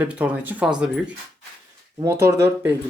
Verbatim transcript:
bir torna için fazla büyük. Bu motor dört beygir.